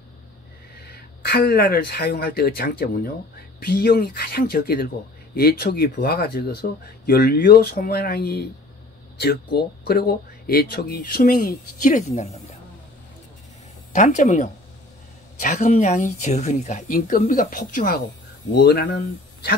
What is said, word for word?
칼날을 사용할 때의 장점은요, 비용이 가장 적게 들고 예초기 부하가 적어서 연료 소모량이 적고, 그리고 예초기 수명이 길어진다는 겁니다. 단점은요, 자금량이 적으니까 인건비가 폭증하고 원하는